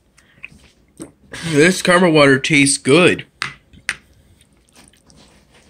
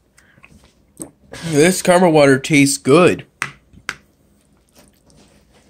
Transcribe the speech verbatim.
This caramel water tastes good.